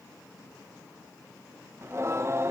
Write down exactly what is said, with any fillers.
(no speech)